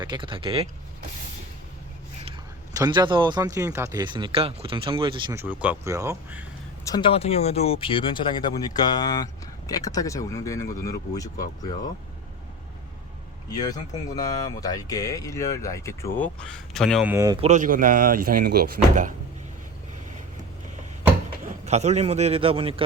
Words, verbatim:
깨끗하게. 전자서 썬팅 다 되어 있으니까 그 점 참고해 주시면 좋을 것 같고요. 천장 같은 경우에도 비흡연 차량이다 보니까 깨끗하게 잘 운영되어 있는 거 눈으로 보이실 것 같고요. 이열 승풍구나 뭐 날개, 일열 날개 쪽 전혀 뭐 부러지거나 이상 있는 곳 없습니다. 가솔린 모델이다 보니까